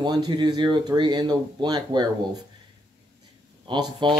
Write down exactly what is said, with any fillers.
one two two zero three and the Black Werewolf. Also follow